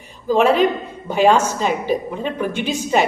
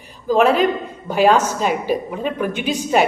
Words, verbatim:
വളരെ ബയാസ്ഡ് ആയിട്ട്, വളരെ പ്രെജുഡിസ്ഡ് ആയിട്ട്